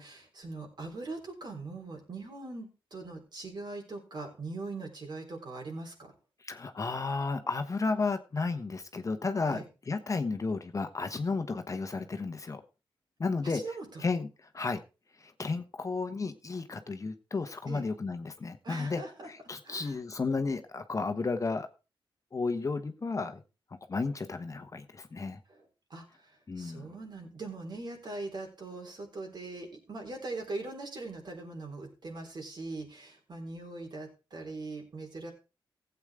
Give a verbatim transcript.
その油とかも日本との違いとか、匂いの違いとかはありますか？ああ、油はないんですけど、ただ、はい。屋台の料理は味の素が対応されてるんですよ。なので、味の素？けんはい。健康にいいかというと、そこええ。まで良くないんですね。なので、きちそんなに、あ、こう油が多い料理は、なんか毎日は食べない方がいいですね。あ、うん。そうなんでもね、屋台だと外で、いま、屋台だからいろんな種類の食べ物も売ってますし、ま、匂いだったり、めずら